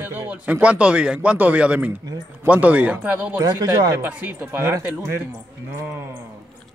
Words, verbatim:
¿En cuántos días? ¿En cuántos días de mí? ¿Cuántos días? Compra dos bolsitas de tres pasitos para darte el último. No.